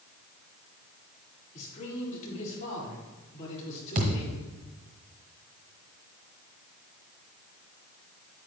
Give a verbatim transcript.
He screamed to his father, but it was too late.